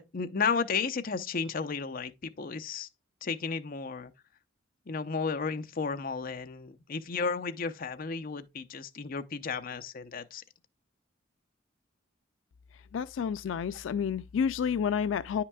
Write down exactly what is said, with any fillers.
N- nowadays it has changed a little, like people is taking it more, you know, more informal, and if you're with your family you would be just in your pajamas and that's it. That sounds nice. I mean, usually when I'm at home,